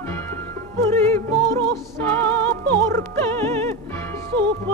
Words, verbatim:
primorosa, porque sufre